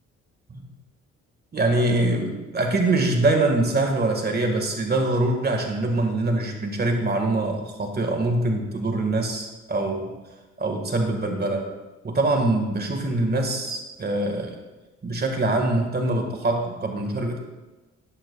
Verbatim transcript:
يعني أكيد مش دايما سهل ولا سريع، بس ده ضروري عشان نضمن إننا مش بنشارك معلومة خاطئة ممكن تضر الناس أو أو تسبب بلبلة. وطبعا بشوف إن الناس آه، بشكل عام مهتمة بالتحقق قبل مشاركة